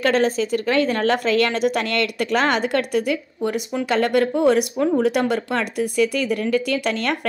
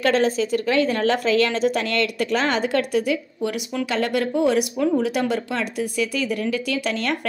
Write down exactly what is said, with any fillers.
கடலை சேர்த்துருக்கிறேன். இது நல்லா ஃப்ரை ஆனது தனியாக எடுத்துக்கலாம். அதுக்கு அடுத்தது ஒரு ஸ்பூன் கடலைப்பருப்பு, ஒரு ஸ்பூன் உளுத்தம்பருப்பும் அடுத்தது சேர்த்து இது ரெண்டுத்தையும் தனியாக